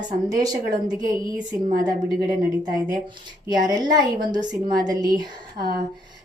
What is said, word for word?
ಸಂದೇಶಗಳೊಂದಿಗೆ ಈ ಸಿನಿಮಾದ ಬಿಡುಗಡೆ ನಡೀತಾ ಇದೆ. ಯಾರೆಲ್ಲ ಈ ಒಂದು ಸಿನಿಮಾದಲ್ಲಿ